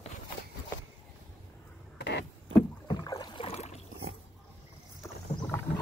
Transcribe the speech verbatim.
(no speech)